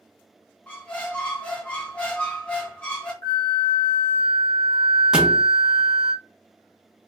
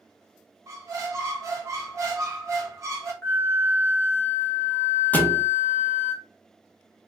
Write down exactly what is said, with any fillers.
(no speech)